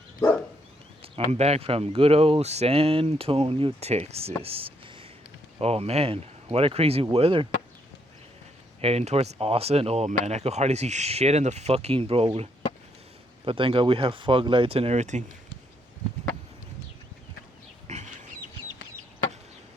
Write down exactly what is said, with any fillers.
I'm back from good old San Antonio, Texas. Oh man, what a crazy weather. Heading towards Austin. Oh man, I could hardly see shit in the fucking road. But thank God we have fog lights and everything.